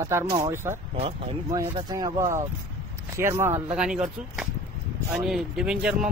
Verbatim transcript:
कतारमा हो सर। म यता चाहिँ अब सेयरमा लगानी गर्छु अनि डिबेन्चरमा